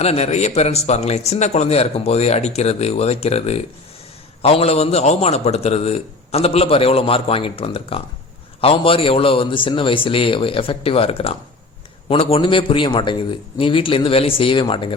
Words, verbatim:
ஆனால் நிறைய பேரண்ட்ஸ் பாருங்களேன், சின்ன குழந்தையாக இருக்கும்போதே அடிக்கிறது, உதைக்கிறது, அவங்கள வந்து அவமானப்படுத்துறது. அந்த பிள்ளை பாரு எவ்வளோ மார்க் வாங்கிட்டு வந்திருக்கான், அவன் பாரு எவ்வளோ வந்து சின்ன வயசுலேயே எஃபெக்டிவாக இருக்கிறான், உனக்கு ஒன்றுமே புரிய மாட்டேங்குது, நீ வீட்டில் இருந்து வேலையை செய்யவே மாட்டேங்கிற.